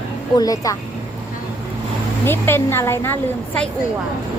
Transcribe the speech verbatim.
อุ่นเลยจ้ะนี่เป็นอะไรนะลืมไส้อั่ว